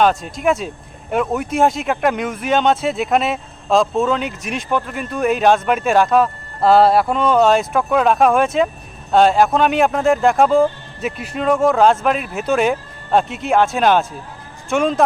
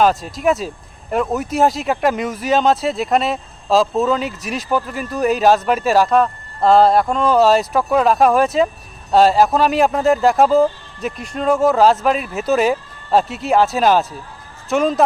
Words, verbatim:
আছে, ঠিক আছে। এবার ঐতিহাসিক একটা মিউজিয়াম আছে যেখানে পৌরাণিক জিনিসপত্র কিন্তু এই রাজবাড়িতে রাখা এখনও স্টক করে রাখা হয়েছে। এখন আমি আপনাদের দেখাবো যে কৃষ্ণনগর রাজবাড়ির ভেতরে কি কি আছে না আছে। চলুন।